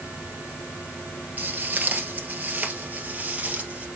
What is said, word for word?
(no speech)